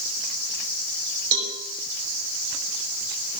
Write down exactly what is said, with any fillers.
(no speech)